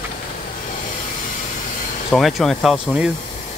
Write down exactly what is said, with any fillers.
son hechos en Estados Unidos.